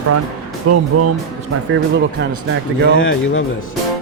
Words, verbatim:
front. Boom, boom. It's my favorite little kind of snack to go. Yeah, you love this.